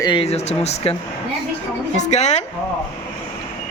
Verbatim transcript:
এই যে হচ্ছে মুস্কান মুস্কান